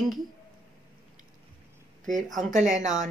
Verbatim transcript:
फिर uncle and aunt